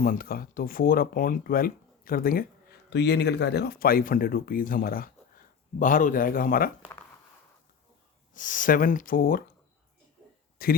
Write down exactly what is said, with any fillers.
month का, तो four upon twelve कर देंगे तो ये निकल के आ जाएगा फाइव हंड्रेड रुपीज़ हमारा, बाहर हो जाएगा हमारा सेवन फोर